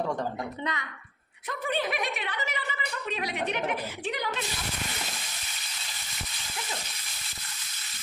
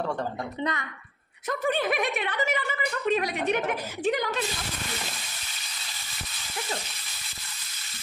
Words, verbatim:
বলতে পারেন না, সব পুড়িয়ে ফেলেছে, রাঁধুনি রান্না করে সব পুড়িয়ে ফেলেছে, জিরে জিরে লঙ্কা